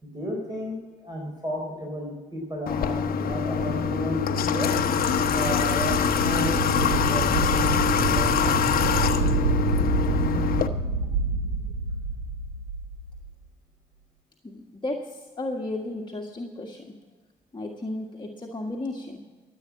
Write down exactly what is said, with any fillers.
Do you think unforgettable people are not about who you were, but who you were willing to let go? That's a really interesting question. I think it's a combination.